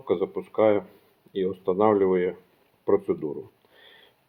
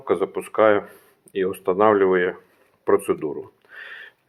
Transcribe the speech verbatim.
запускає і встановлює процедуру.